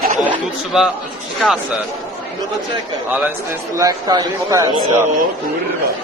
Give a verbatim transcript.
No tu trzeba kasę. No to czekaj. Ale jest lekka impotencja. O kurwa.